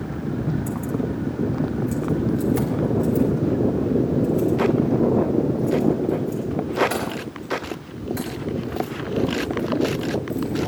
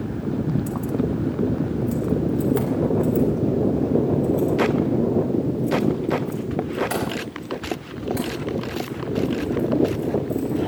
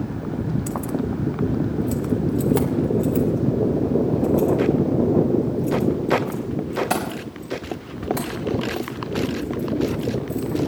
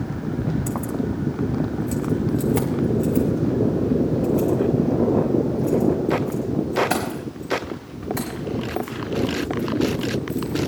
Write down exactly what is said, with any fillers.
(no speech)